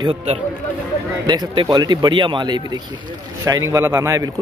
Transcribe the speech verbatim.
तिहत्तर। देख सकते हैं क्वालिटी बढ़िया माल है। ये भी देखिए शाइनिंग वाला दाना है बिल्कुल।